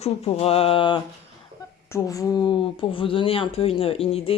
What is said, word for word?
Pour, euh, pour, vous, pour vous donner un peu une, une idée